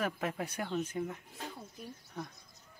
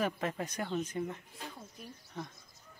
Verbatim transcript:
白白色红心吧。是红心。啊。